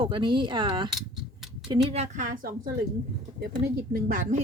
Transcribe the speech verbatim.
อันนี้อ่าชนิดราคาสองสลึงเดี๋ยวพนักหยิบหนึ่งบาทไม่